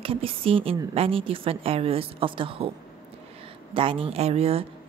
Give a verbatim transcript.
can be seen in many different areas of the home. Dining area